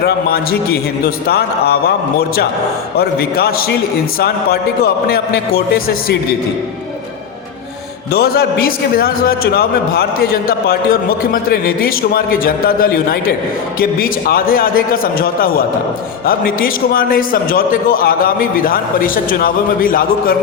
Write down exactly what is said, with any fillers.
मांझी की हिंदुस्तान आवाम मोर्चा और विकासशील इंसान पार्टी को अपने अपने कोटे से सीट दी थी। दो हज़ार बीस के विधानसभा चुनाव में भारतीय जनता पार्टी और मुख्यमंत्री नीतीश कुमार की जनता दल यूनाइटेड के बीच आधे आधे का समझौता हुआ था। अब नीतीश कुमार ने इस समझौते को आगामी विधान परिषद चुनावों में भी लागू करने